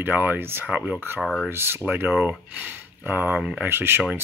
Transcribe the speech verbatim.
dollies, Hot Wheel cars, Lego, um, actually showing